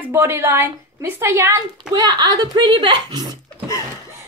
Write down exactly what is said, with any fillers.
Bodyline. Mister Jan, where are the pretty bags?